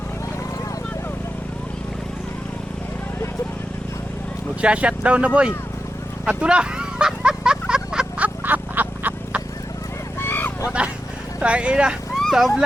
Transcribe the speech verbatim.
Magsha-shutdown na boy. At ito na. Tayo na.